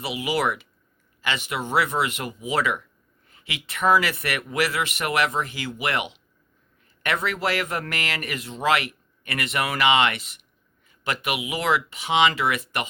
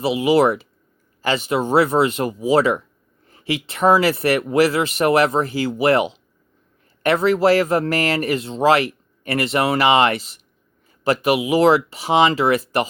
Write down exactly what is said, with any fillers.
the Lord as the rivers of water. He turneth it whithersoever he will. Every way of a man is right in his own eyes, but the Lord pondereth the